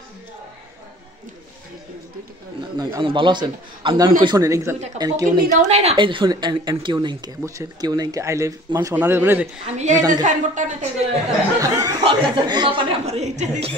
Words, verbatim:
ভালো আছেন আমি কই শোনেন কেউ নেই এই যে শোনেন কেউ নেই কে বুঝছেন কেউ নেই কে আইলে মানুষ ওনারে বলে